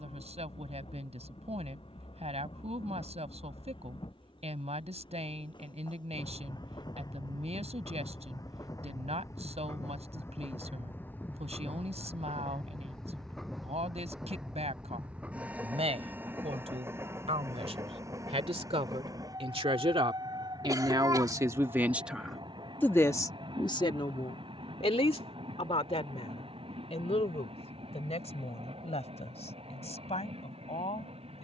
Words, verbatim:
herself would have been disappointed had I proved myself so fickle, and my disdain and indignation at the mere suggestion did not so much displease her, for she only smiled and answered, "All this Kit Badcock, the man, according to our measures, had discovered and treasured up, and now was his revenge time." To this we said no more, at least about that matter, and little Ruth the next morning left us, in spite of all